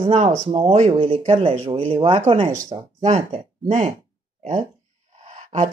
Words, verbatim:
znao Smoju ili Krležu ili ovako nešto, znate, ne, jel? A